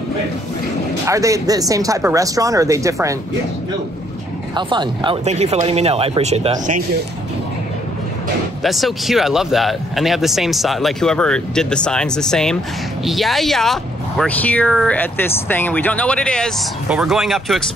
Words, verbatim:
Are they the same type of restaurant, or are they different? Yes, no. How fun. Oh, thank you for letting me know. I appreciate that. Thank you. That's so cute. I love that. And they have the same sign, like whoever did the signs the same. Yeah, yeah. We're here at this thing and we don't know what it is, but we're going up to explore.